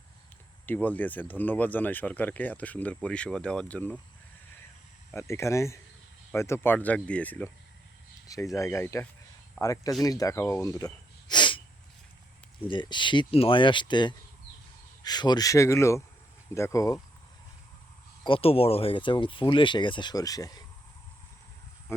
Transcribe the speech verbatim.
Tubewell দিয়েছে। ধন্যবাদ জানাই সরকারকে এত সুন্দর পরিষেবা দেওয়ার জন্য। আর এখানে হয়তো পাটজাক দিয়েছিল সেই জায়গা। এটা আরেকটা জিনিস দেখাবো বন্ধুরা, যে শীত নয় আসতে সরষেগুলো দেখো কত বড় হয়ে গেছে এবং ফুল এসে গেছে সরষে।